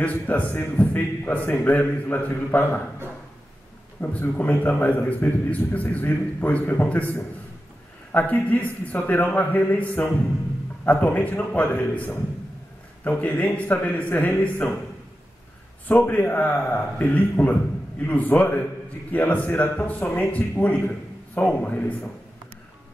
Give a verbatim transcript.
Isso que está sendo feito com a Assembleia Legislativa do Paraná. Não preciso comentar mais a respeito disso, porque vocês viram depois o que aconteceu. Aqui diz que só terá uma reeleição. Atualmente não pode a reeleição. Então, querendo estabelecer a reeleição sobre a película ilusória de que ela será tão somente única, só uma reeleição.